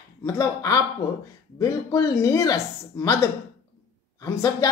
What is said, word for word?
मतलब आप बिल्कुल नीरस मद, हम सब